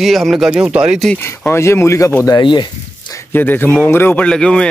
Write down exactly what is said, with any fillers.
ये हमने गाजरें उतारी थी। हाँ ये मूली का पौधा है, ये ये देखें मोंगरे ऊपर लगे हुए हैं।